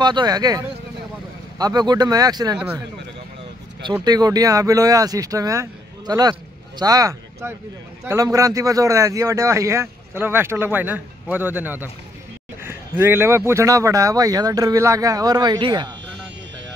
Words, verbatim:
बाद होया के आपे गुड में एक्सीडेंट में छोटी गोडियां अभी लोया सिस्टम है। चलो चाह कलम क्रांति पर जोर रह दिया बड़े भाई है। चलो बेस्ट लग भाई ना बहुत बहुत धन्यवाद। देख ले भाई पूछना पड़ा है भाई, डर भी लगा और भाई ठीक है।